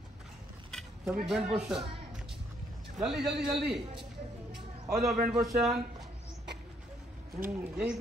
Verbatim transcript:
सभी band poster, जल्दी जल्दी जल्दी, आओ जाओ बैंड पोस्टर। यही